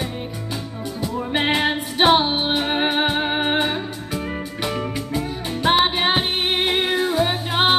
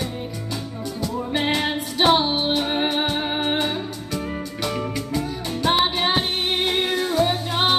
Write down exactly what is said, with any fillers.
A poor man's dollar.